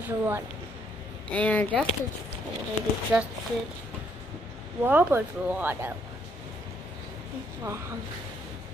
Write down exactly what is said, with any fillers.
a lot. And Justice maybe Justice Robert's water.